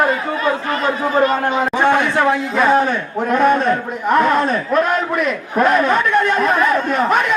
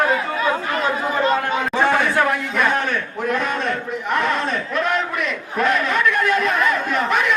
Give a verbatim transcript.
super super super வாண வாண பரிசை வாங்கிக்க ஒரு ஆளு ஒரு ஆளு ஒரு ஆள் புடி மாட்டுக்காரி